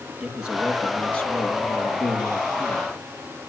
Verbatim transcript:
It was a welcome once more, and I really like the feeling.